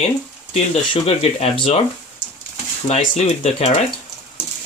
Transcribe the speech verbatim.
till the sugar get absorbed nicely with the carrot.